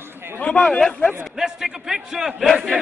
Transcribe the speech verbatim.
Come on, let's let's let's take a picture. Let's take